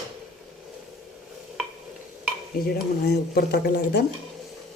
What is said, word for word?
ਇਹ ਜਿਹੜਾ ਹੁਣ ਆਇਆ ਉੱਪਰ ਤੱਕ ਲੱਗਦਾ ਨਾ,